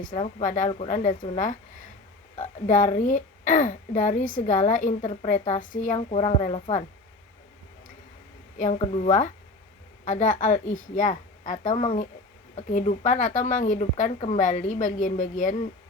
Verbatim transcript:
Islam kepada Al-Quran dan Sunnah dari dari segala interpretasi yang kurang relevan. Yang kedua, ada al-ihya atau meng, kehidupan atau menghidupkan kembali bagian-bagian